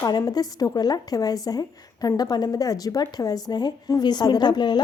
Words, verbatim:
पाण्यामध्येच ढोकळ्याला ठेवायचं आहे. थंड पाण्यामध्ये अजिबात ठेवायचं नाही. वीस मिनिट आपल्याला